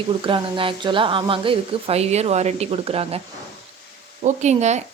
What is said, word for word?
கொடுக்குறாங்கங்க. ஆக்சுவலாக ஆமாங்க, இதுக்கு ஃபைவ் இயர் வாரண்ட்டி கொடுக்குறாங்க. ஓகேங்க,